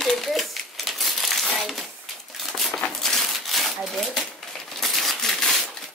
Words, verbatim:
did this. Nice. I did.